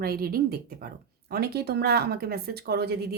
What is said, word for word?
তোমরা এই রিডিং দেখতে পারো। অনেকেই তোমরা আমাকে মেসেজ করো যে দিদি